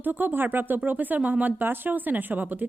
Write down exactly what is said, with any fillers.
অধ্যক্ষ ভারপ্রাপ্ত প্রফেসর মোহাম্মদ বাদশাহ হোসেনের সভাপতিত্বে